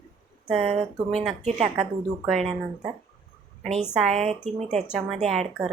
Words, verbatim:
तर तुम्ही नक्की टाका दूध उकळल्यानंतर. आणि साय आहे ती मी त्याच्यामध्ये ॲड करत